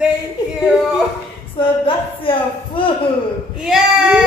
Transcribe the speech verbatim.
Thank you. So that's your food. Yeah.